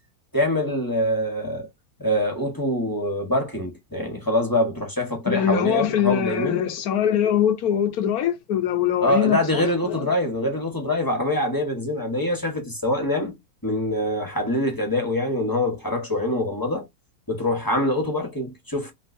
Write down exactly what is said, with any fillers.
تعمل اوتو باركينج، يعني خلاص بقى بتروح شايفه ده الطريق اللي هو في حواليها ال- حوالي يمين. السواق اللي هو اوتو اوتو درايف، لو لو اه لا، عينك دي غير صح الاوتو ولا؟ درايف، غير الاوتو درايف عربيه عاديه بنزين عاديه، شافت السواق نام من آه، حللت اداؤه يعني، وان هو ما بيتحركش وعينه مغمضه، بتروح عامله اوتو باركينج. شوف